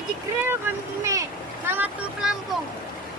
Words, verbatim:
Di creo kami nama tu pelampung.